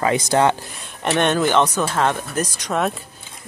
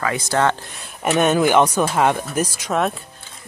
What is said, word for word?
priced at. And then we also have this truck.